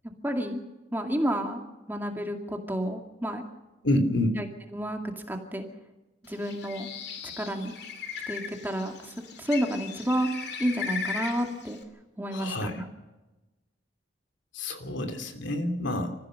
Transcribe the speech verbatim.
やっぱり、ま、今学べることを、ま、うんうん。うまく使って自分の力にしていけたら、そそういうのがね、一番いいんじゃないかなって思いました。はい。そうですね。まあ